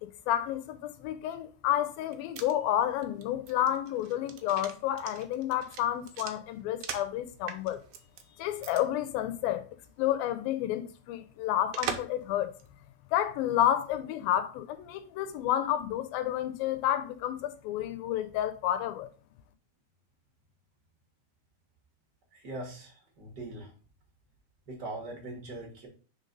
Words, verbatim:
Exactly. So this weekend, I say we go all and no plan, totally chaos. Try anything that sounds fun, embrace every stumble, chase every sunset, explore every hidden street, laugh until it hurts. Get lost if we have to, and make this one of those adventures that becomes a story we will tell forever. Yes, deal. Because adventure keep